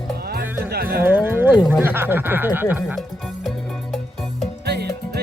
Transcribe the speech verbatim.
โอ้ย